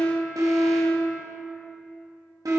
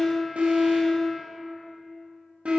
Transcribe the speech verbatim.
(no speech)